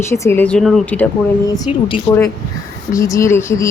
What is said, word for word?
এসে ছেলের জন্য রুটিটা করে নিয়েছি, রুটি করে ভিজিয়ে রেখে দিয়ে